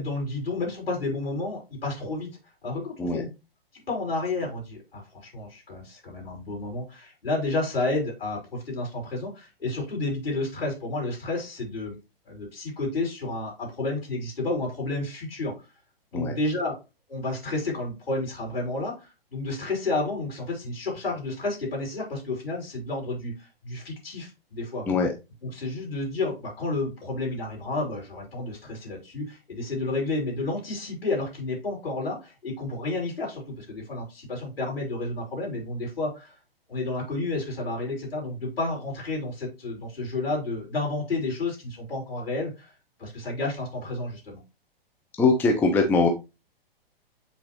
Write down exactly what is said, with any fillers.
Dans le guidon, même si on passe des bons moments, ils passent trop vite. Alors que quand on fait Ouais. petit pas en arrière, on dit: «Ah franchement, je suis quand même c'est quand même un beau moment». Là déjà, ça aide à profiter de l'instant présent et surtout d'éviter le stress. Pour moi, le stress, c'est de, heu, de psychoter sur un un problème qui n'existe pas ou un problème futur. Donc Ouais. déjà, on va stresser quand le problème il sera vraiment là. Donc de stresser avant, donc c'est en fait, c'est une surcharge de stress qui est pas nécessaire parce qu'au final, c'est de l'ordre du du fictif des fois. Ouais. Donc c'est juste de se dire, bah, quand le problème il arrivera, bah, j'aurai le temps de stresser là-dessus et d'essayer de le régler, mais de l'anticiper alors qu'il n'est pas encore là et qu'on peut rien y faire surtout, parce que des fois l'anticipation permet de résoudre un problème, mais bon des fois on est dans l'inconnu, est-ce que ça va arriver et cetera. Donc de pas rentrer dans cette, dans ce jeu-là de d'inventer des choses qui ne sont pas encore réelles, parce que ça gâche l'instant présent justement. OK, complètement.